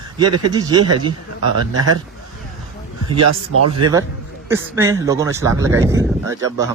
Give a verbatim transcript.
ये देखिए जी, ये है जी नहर या स्मॉल रिवर। इसमें लोगों ने छलांग लगाई थी जब हम